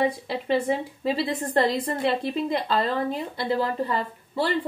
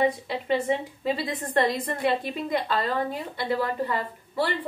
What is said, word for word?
at present. Maybe this is the reason they are keeping their eye on you and they want to have more information